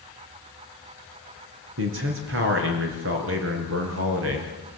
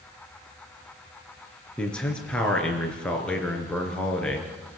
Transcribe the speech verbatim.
The intense power Avery felt later in Bird Holiday